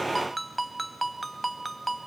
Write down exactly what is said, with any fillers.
(no speech)